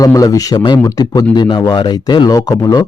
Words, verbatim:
ఫలముల విషయమై మృతి పొందిన వారైతే లోకములో